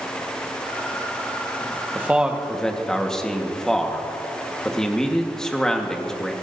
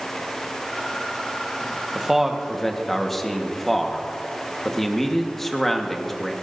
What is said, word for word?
The fog prevented our seeing far, but the immediate surroundings were